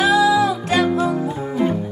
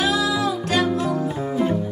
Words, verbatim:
(no speech)